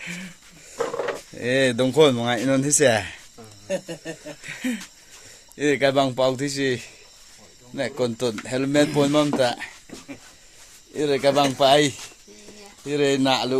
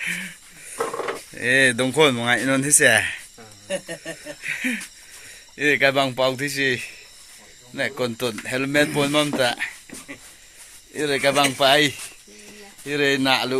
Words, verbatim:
Eh, dongkol mga inon hise. Eh, kabang pau hise. Na kontot helmet pun mam ta. Ire kabang pai. Ire nak lu